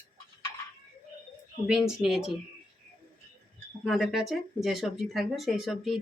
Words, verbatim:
Beans নিয়েছি। আপনাদের কাছে যে সবজি থাকবে সেই সবজি